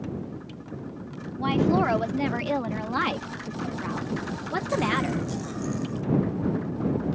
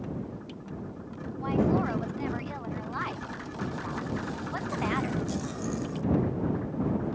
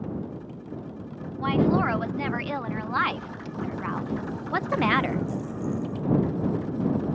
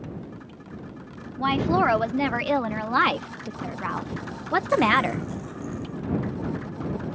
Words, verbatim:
Why, Flora was never ill in her life, declared Ralph. What's the matter?